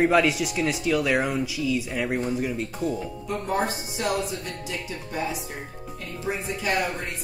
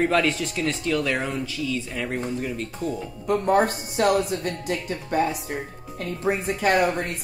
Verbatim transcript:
Everybody's just gonna steal their own cheese and everyone's gonna be cool. But Marcel is a vindictive bastard, and he brings the cat over and he